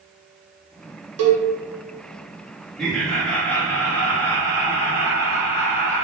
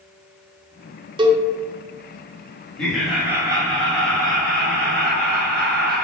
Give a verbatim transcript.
(no speech)